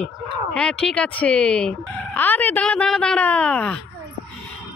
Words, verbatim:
হ্যাঁ ঠিক আছে। আরে দাঁড়া দাঁড়া দাঁড়া